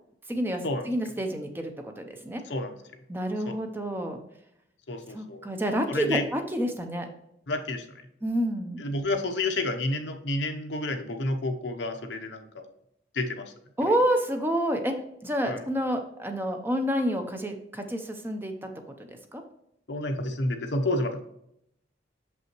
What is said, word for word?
次のよそうなんですよ。次のステージに行けるってことですね。そうなんですよ。なるほそう。ど。そうそうそう。そっか、じゃあラッキーでそれでラッキーでしたね。ラッキーでしたね。うん。で、僕が卒業してからにねんのにねんごぐらいに僕の高校がそれでなんか、出てましたね。おお、すごい。え、じゃあ、はい。その、あの、オンラインをかじ勝ち進んでいったってことですか？オンライン勝ち進んでて、その当時まだ